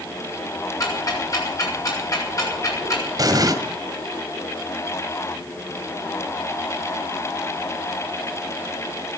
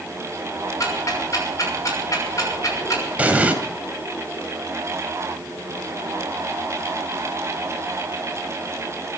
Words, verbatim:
(no speech)